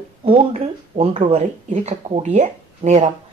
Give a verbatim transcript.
மூன்று ஒன்று வரை இருக்கக்கூடிய நேரம்.